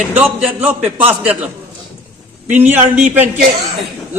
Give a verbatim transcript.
Adopt that law, pe pass that law. P N R D pen ke